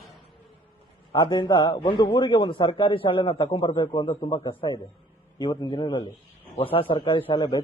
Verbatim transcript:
ಆದ್ದರಿಂದ ಒಂದು ಊರಿಗೆ ಒಂದು ಸರ್ಕಾರಿ ಶಾಲೆನ ತಗೊಂಡ್ಬರ್ಬೇಕು ಅಂತ ತುಂಬಾ ಕಷ್ಟ ಇದೆ ಇವತ್ತಿನ ದಿನಗಳಲ್ಲಿ. ಹೊಸ ಸರ್ಕಾರಿ ಶಾಲೆ